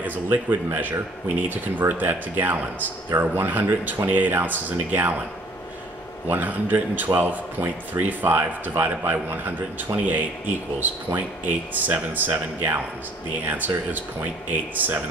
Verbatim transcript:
is a liquid measure. We need to convert that to gallons. There are one hundred twenty-eight ounces in a gallon. one hundred twelve point three five divided by one hundred twenty-eight equals zero point eight seven seven gallons. The answer is zero point eight seven.